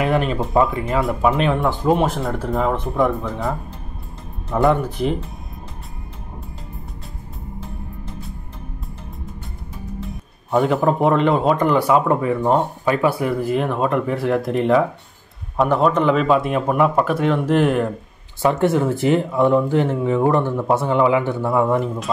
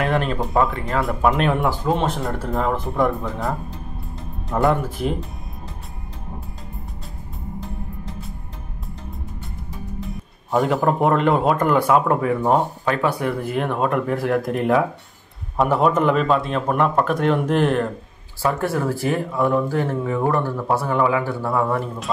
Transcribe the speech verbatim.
தான் நீங்கள் இப்போ பார்க்குறீங்க. அந்த பண்ணை வந்து நான் ஸ்லோ மோஷனில் எடுத்துருக்கேன். அவ்வளோ சூப்பராக இருக்குது பாருங்கள், நல்லா இருந்துச்சு. அதுக்கப்புறம் போகிற வழியில் ஒரு ஹோட்டலில் சாப்பிட போயிருந்தோம். பைபாஸில் இருந்துச்சு, அந்த ஹோட்டல் பேர் சரியாக தெரியல. அந்த ஹோட்டலில் போய் பார்த்தீங்க அப்படின்னா பக்கத்துலேயே வந்து சர்க்கஸ் இருந்துச்சு. அதில் வந்து நீங்கள் கூட வந்து இந்த பசங்கள்லாம் விளையாண்டு இருந்தாங்க. அதான் நீங்கள்